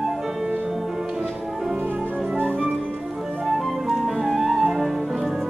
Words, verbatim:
(no speech)